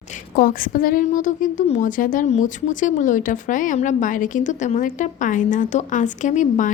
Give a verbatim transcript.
কক্সবাজারের মতো কিন্তু মজাদার মুচমুচে লইটা ফ্রাই আমরা বাইরে কিন্তু তেমন একটা পাই না। তো আজকে আমি